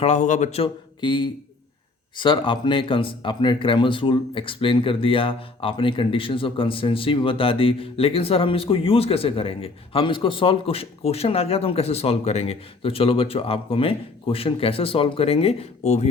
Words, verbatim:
खड़ा होगा बच्चों कि सर आपने आपने क्रैमर्स रूल एक्सप्लेन कर दिया, आपने कंडीशंस ऑफ कंसिस्टेंसी भी बता दी, लेकिन सर हम इसको यूज़ कैसे करेंगे, हम इसको सॉल्व, क्वेश्चन आ गया तो हम कैसे सॉल्व करेंगे। तो चलो बच्चों आपको मैं क्वेश्चन कैसे सॉल्व करेंगे वो भी